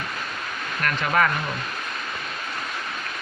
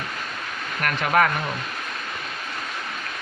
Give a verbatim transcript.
งานชาวบ้านนะครับผม